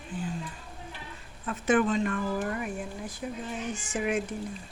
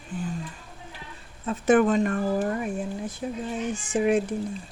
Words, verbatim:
Ayan. After one hour, ayan na siya guys. Ready na.